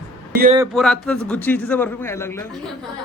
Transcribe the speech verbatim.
ये पोर आताच गुच्ची बर्फी खायला लागलं.